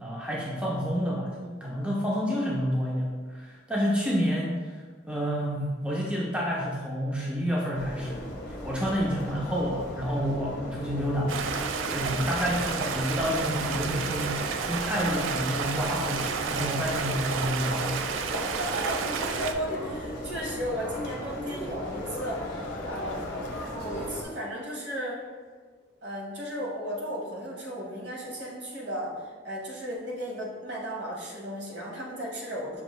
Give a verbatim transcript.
呃，还挺放松的吧，就可能更放松精神更多一点儿。但是去年，呃，我就记得大概是从十一月份儿开始，我穿的已经蛮厚了，然后我们出去溜达，嗯，大概就是感觉到一种感觉就是一太冷了就刮胡子，然后外面就刮胡子。确实，我今年冬天有一次，呃，有一次反正就是，嗯、就是我坐我朋友车，我们应该是先去的，呃，就是那边一个麦当劳吃东西，然后他们在吃着，我说